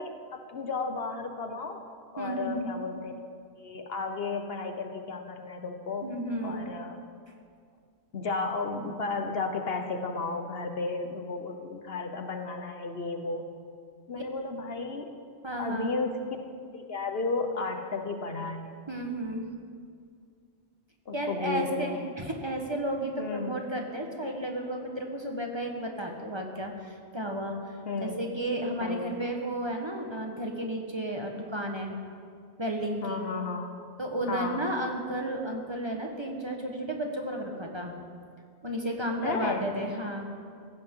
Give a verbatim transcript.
अब तुम जाओ बाहर कमाओ, और अ, हम्म क्या बोलते हैं कि आगे पढ़ाई करके क्या करना है तुमको, हम्म हम्म और अ, जाओ ब- जाके पैसे कमाओ, घर पे वो घर बनवाना है ये वो। मैंने बोला भाई हाँ अभी हाँ उसकी उम्र क्या है, अभी वो आठ तक ही पढ़ा है, हम्म हम्म यार उसको भूख ऐसे नहीं है। ऐसे लोग ही तो हम्म। प्रमोट करते हैं चाइल्ड लेबर को। अभी तेरे को सुबह का एक बताती हूँ वाक्या क्या हुआ। हम्म। जैसे कि क्या हमारे घर हुआ? पे एक वो है ना, अ, घर के नीचे अ, दुकान है वेल्डिंग हाँ की। हाँ हाँ तो उधर ना हाँ। अंकल अंकल है ना, तीन चार छोटे छोटे बच्चों को रख रखा था, उन्हीं से काम है। करवाते थे हाँ।